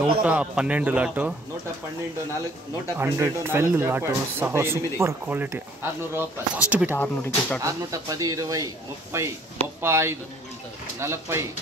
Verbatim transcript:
నూట పన్నెండు lot hundred ఫెల్ lot సహా సూపర్ క్వాలిటీ ఫస్ట్ బిట్ ఆరునూరు నుంచి స్టార్ట్ నూట పది ఇరవై ముప్పై ముప్పై ఐదు నలభై